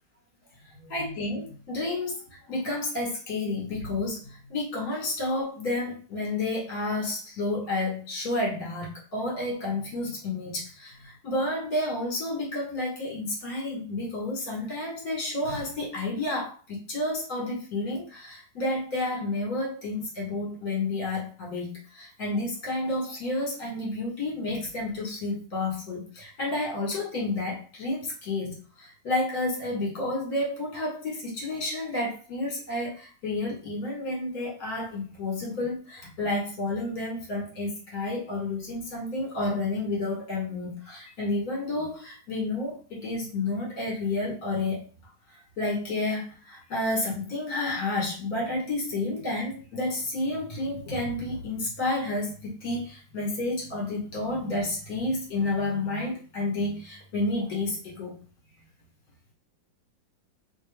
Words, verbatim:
I think dreams becomes as scary because we can't stop them when they are slow uh, show a dark or a confused image. But they also become like a inspiring because sometimes they show us the idea, pictures or the feeling that they are never thinks about when we are awake. And this kind of fears and the beauty makes them to feel powerful. And I also think that dreams scares like us uh, because they put up the situation that feels uh, real even when they are impossible, like falling them from a sky or losing something or running without a moon. And even though we know it is not a real or a like a uh, something harsh, but at the same time that same dream can be inspire us with the message or the thought that stays in our mind and the many days ago.